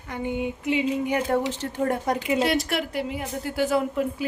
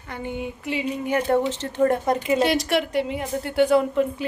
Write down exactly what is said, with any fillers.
आणि क्लिनिंग ह्या त्या गोष्टी थोड्याफार केल्या. चेंज करते मी आता, तिथं जाऊन पण क्लीन